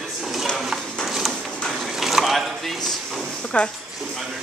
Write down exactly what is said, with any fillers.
This is um, five of these. Okay.